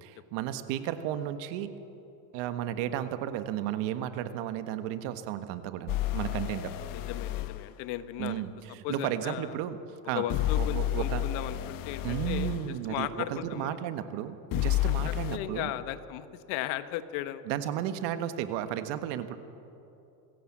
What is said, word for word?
మన speaker phone నుంచి ఆహ్, మన డేటా అంతా కూడా వెళ్తుంది. మనం ఏం మాట్లాడుతున్నాం అనే దాని గురించే వస్తా ఉంటది అంతా గూడాను. మన కంటెంట్. నిజమే. నిజమే. అంటే నేను విన్నాను. హ్మ్. ఇప్పుడు సపోజ్ ఇప్పుడు ఫర్ గనక ఎగ్జాంపుల్ ఇప్పుడు ఆ! ఒక వస్తువు ఒ ఒ గురించి ఒక కొనుక్కుందాం అనుకుంటే ఏంటంటే హ్మ్. జస్ట్ అది ఒకళ్ళతోటి మాట్లాడుకుంటాం. మాట్లాడినప్పుడు జస్ట్ మాట్లాడితే మాట్లాడినప్పుడు ఇంగా దానికి సంబంధించిన యాడ్స్ వచ్చేయడం. దానికి సంబంధించిన యాడ్‌లొస్తాయి. వ ఫర్ ఎగ్జాంపుల్ నేనిప్పుడు